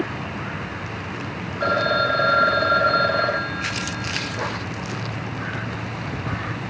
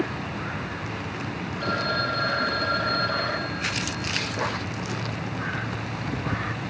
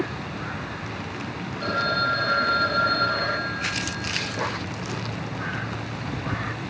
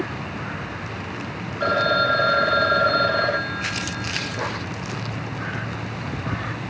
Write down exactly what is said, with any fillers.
(no speech)